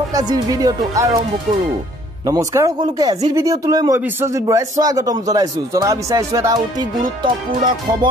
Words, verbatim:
আজিৰ ভিডিঅ'টো আৰম্ভ কৰো নমস্কাৰ সকলোকে আজিৰ ভিডিঅ'টোলৈ মই বিশ্বজিত বৰাই স্বাগতম জনাইছো জনা বিচাৰিছো এটা অতি গুৰুত্বপূৰ্ণ খবৰ